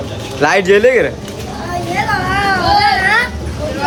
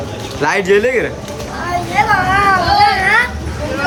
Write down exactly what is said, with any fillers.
light गेले गे रे